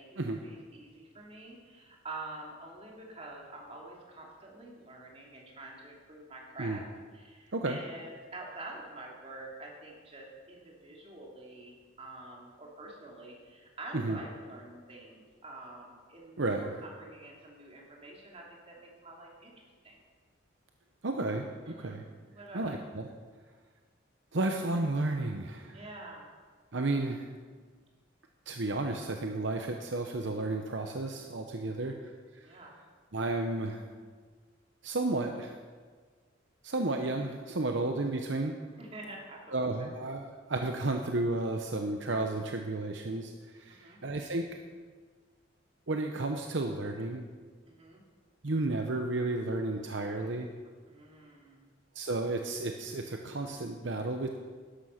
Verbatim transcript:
Mhm. always easy for me, um, only because I'm always constantly learning and trying to improve my Mm. craft. Okay. And outside of my work, I think just individually, um, or personally, I Mhm. like learning things. Um, and the Right. more I'm bringing in some new information, I think that makes my life interesting. Okay, okay. What I about like you? that. Lifelong learning. Yeah. I mean, to be honest, I think life itself is a learning process altogether. Yeah. I'm somewhat somewhat young, somewhat old in between. I believe So, it. uh, I've gone through, uh, some trials and tribulations, Mhm. and I think when it comes to learning, Mhm. you never really learn entirely. Mm. So it's it's it's a constant battle with